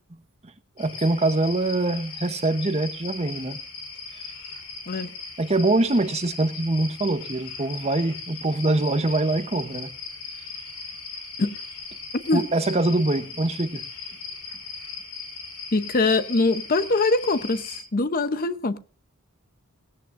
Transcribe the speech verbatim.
É porque no caso ela recebe direto e já vende, né? É. É que é bom justamente esses cantos que o muito falou, que o povo vai, o povo das lojas vai lá e compra, né? O- Essa casa do boi, onde fica? Fica no, perto do Raio de Compras, do lado do Raio de Compras.